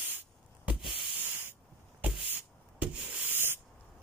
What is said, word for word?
(no speech)